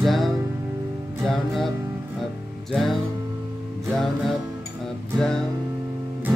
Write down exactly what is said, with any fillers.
down, down, up, up, down, down, up, up, down.